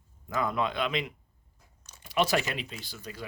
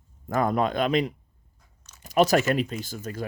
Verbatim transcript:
No, I'm not. I mean, I'll take any piece of exotic